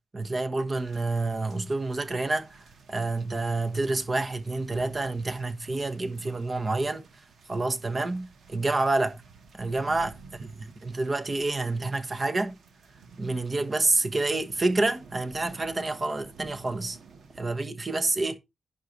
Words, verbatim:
بتلاقي برضو ان آه، اسلوب المذاكرة هنا، آه، انت بتدرس واحد اتنين تلاتة هنمتحنك فيها تجيب فيه مجموع معين، خلاص تمام. الجامعة بقى لأ، الجامعة آه، انت دلوقتي ايه هنمتحنك في حاجة، بنديلك بس كده ايه فكرة، هنمتحنك في حاجة تانية خالص، تانية خالص. يبقى بي- في بس ايه